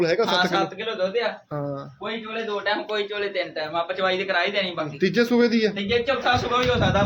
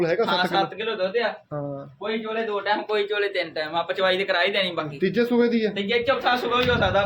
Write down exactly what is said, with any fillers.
ਹੈਗਾ ਸੱਤ ਕਿਲੋ ਦੁੱਧ ਆ। ਹਾਂ ਕੋਈ ਚੋਲੇ ਦੋ ਟਾਈਮ ਕੋਈ ਚੋਲੇ ਤਿੰਨ ਟਾਈਮ ਆਪਾਂ ਚਵਾਈ ਤੇ ਕਰਾ ਹੀ ਦੇਣੀ। ਬਾਕੀ ਤੀਜੇ ਸੂਏ ਦੀ ਆ, ਤੀਜੇ ਚੌਥਾ ਸੂਆ ਹੀ ਹੋ ਸਕਦਾ।